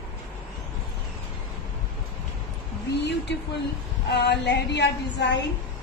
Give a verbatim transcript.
Beautiful uh, lehriya design